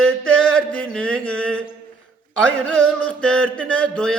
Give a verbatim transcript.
Derdini, ayrılık derdine doyamam.